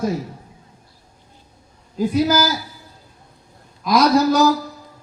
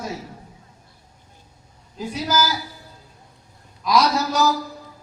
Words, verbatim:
इसी में आज हम लोग